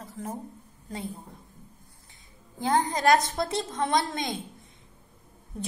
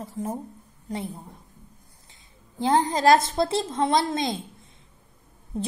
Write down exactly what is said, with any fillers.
लखनऊ नहीं होगा। यहाँ है राष्ट्रपति भवन में